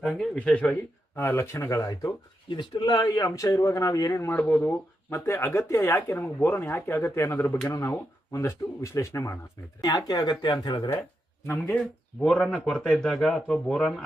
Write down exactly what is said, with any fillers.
ಹಾಗೆ ವಿಶೇಷವಾಗಿ ಲಕ್ಷಣಗಳಾಯಿತು. ಇದಿಷ್ಟೆಲ್ಲ ಈ ಅಂಶ ಇರುವಾಗ ನಾವು ಏನೇನು ಮಾಡ್ಬೋದು ಮತ್ತು ಅಗತ್ಯ ಯಾಕೆ, ನಮಗೆ ಬೋರನ್ ಯಾಕೆ ಅಗತ್ಯ ಅನ್ನೋದ್ರ ಬಗ್ಗೆನೂ ನಾವು ಒಂದಷ್ಟು ವಿಶ್ಲೇಷಣೆ ಮಾಡೋಣ ಸ್ನೇಹಿತರೆ. ಯಾಕೆ ಅಗತ್ಯ ಅಂತ ಹೇಳಿದ್ರೆ, ನಮಗೆ ಬೋರನ್ನ ಕೊರತೆ ಇದ್ದಾಗ ಅಥವಾ ಬೋರಾನ್